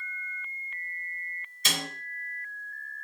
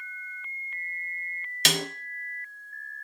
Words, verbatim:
(no speech)